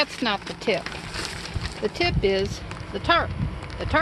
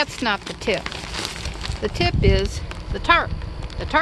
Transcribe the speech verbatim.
That's not the tip. The tip is the tarp. The tarp